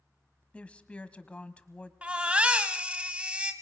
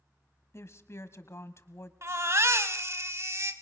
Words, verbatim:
Their spirits are gone toward